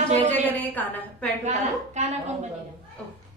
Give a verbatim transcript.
जय जय करेंगे कान्हा, पैंट उतारो। कान्हा कौन बनेगा?